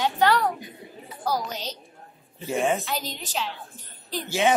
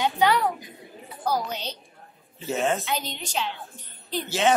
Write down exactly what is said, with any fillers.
I found. Oh wait. Yes. I need a shout out. Yeah.